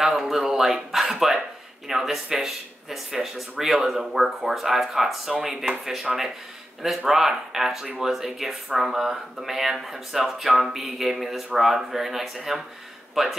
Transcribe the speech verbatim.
That was a little light, but you know, this fish, this fish, this reel is a workhorse. I've caught so many big fish on it. And this rod actually was a gift from uh, the man himself, John B. Gave me this rod. Very nice of him. But